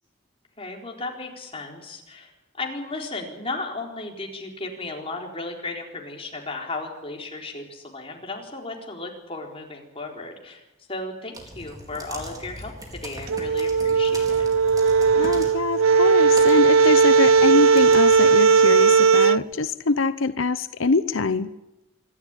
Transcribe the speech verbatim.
Okay, well, that makes sense. I mean, listen, not only did you give me a lot of really great information about how a glacier shapes the land, but also what to look for moving forward. So, thank you for all of your help today. I really appreciate it. Oh, yeah, of course. And if there's ever anything else that you're curious about, just come back and ask anytime.